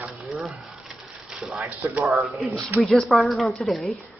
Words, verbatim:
Here. She likes the garden. We just brought her home today.